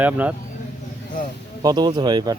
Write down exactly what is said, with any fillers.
আপনার কত বলছে ভাই?